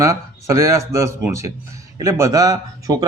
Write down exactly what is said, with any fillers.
સરેરાશ દસ ગુણ છે. એટલે બધા છોકરા